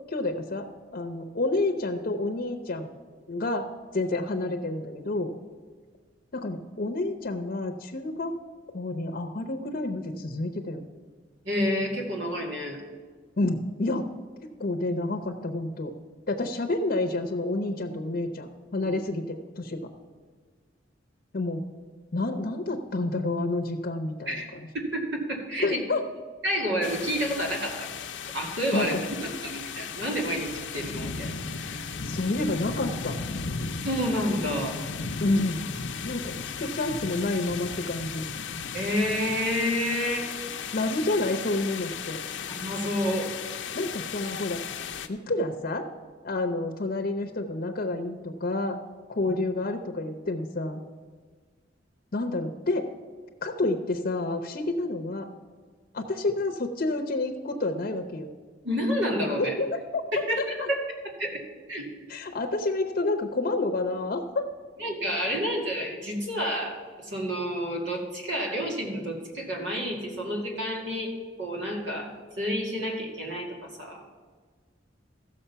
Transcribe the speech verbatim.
兄弟がさ、あのお姉ちゃんとお兄ちゃんが全然離れてるんだけど、なんかね、お姉ちゃんが中学校に上がるぐらいまで続いてたよ。えー、結構長いね。うん、いや、結構ね、長かった、ほんと。で、私喋んないじゃん、そのお兄ちゃんとお姉ちゃん。離れすぎて、年が。でも、な、なんだったんだろう、あの時間みたいな感じ。え最後は聞いたことはなかった。あ、そういえばあれ、なんかみたいな。なんで毎日知ってるのみたいな。そういえばなかった。そうなんだ。うん。なんか、聞くチャンスもないままって感じ。えー。謎じゃないそういうのって。謎。なんかさ、ほら、いくらさ、あの、隣の人と仲がいいとか、交流があるとか言ってもさ、なんだろう。で、かといってさ、不思議なのは、私がそっちのうちに行くことはないわけよ。何なんだろうね。私も行くとなんか困るのかな。なんかあれなんじゃない実は、その、どっちか、両親のどっちかが毎日その時間に、こうなんか通院しなきゃいけないとかさ、